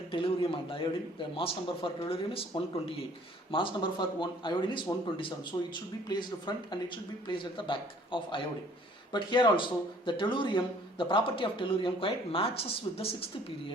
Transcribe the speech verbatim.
tellurium and iodine. The mass number for tellurium is one twenty-eight. Mass number for one iodine is one twenty-seven. So it should be placed at front and it should be placed at the back of iodine. But here also the tellurium, the property of tellurium quite matches with the sixth period.